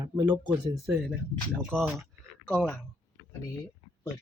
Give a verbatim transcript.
ไม่รบกวนเซ็นเซอร์นะแล้วก็กล้องหลังอันนี้เปิด